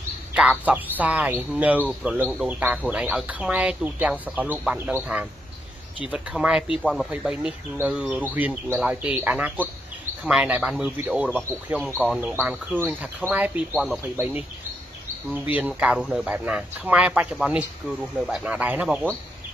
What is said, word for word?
cạp sập sai nâu pro lưng đồn ta của anh ở khmer tu trang sẽ có lúc bạn đăng thảm chỉ vật khmer pi pon mà phải bay ní nâu riêng là lại tì anakut khmer này ban mưa video rồi bảo phụ nhom còn bàn khơi thật khmer pi pon mà phải bay ní viên cà rô nâu bài nào khmer ba cho bọn ní cứ rô nâu bài nào đấy nó bảo vốn